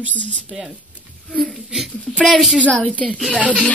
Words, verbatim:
Što sam se prijavio. Previše žalite.